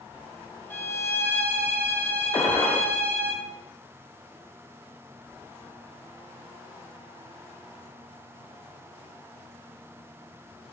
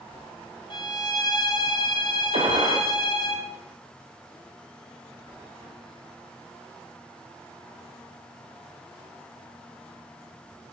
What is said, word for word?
(no speech)